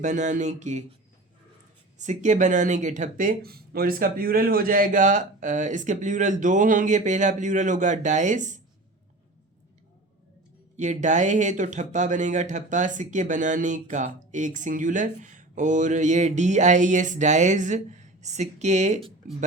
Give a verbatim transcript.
बनाने के, सिक्के बनाने के ठप्पे। और इसका प्लूरल हो जाएगा, इसके प्लूरल दो होंगे। पहला प्लूरल होगा डाइस, ये डाई है तो ठप्पा बनेगा ठप्पा, सिक्के बनाने का एक सिंगुलर। और ये डी आई एस डाइज, सिक्के